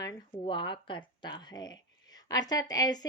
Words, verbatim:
हुआ करता है। अर्थात ऐसे